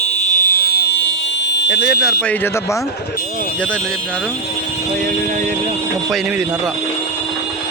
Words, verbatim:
ఎట్లా చెప్పినారు పై జతప్ప జత ఎట్లా చెప్పినారు ముప్పై ఎనిమిదిన్నర